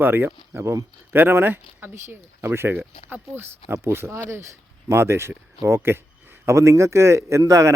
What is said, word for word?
അറിയാം. അപ്പം പേരെന്നാ മോനെ? അഭിഷേക്. അഭിഷേക്. അപ്പൂസ്. അപ്പൂസ്. മാതേഷ്. മാതേഷ്. ഓക്കെ. അപ്പം നിങ്ങൾക്ക് എന്താകാൻ